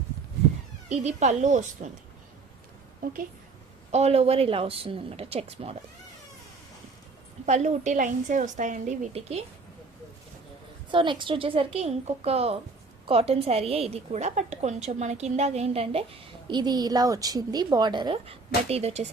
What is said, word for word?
ఇది పళ్ళు వస్తుంది. ఓకే, ఆల్ ఓవర్ ఇలా వస్తుంది అనమాట చెక్స్ మోడల్. పళ్ళు ఉట్టి లైన్సే వస్తాయండి వీటికి. సో నెక్స్ట్ వచ్చేసరికి ఇంకొక కాటన్ శారీయే ఇది కూడా, బట్ కొంచెం మనకి ఇందాక ఏంటంటే ఇది ఇలా వచ్చింది బార్డర్, బట్ ఇది వచ్చేసి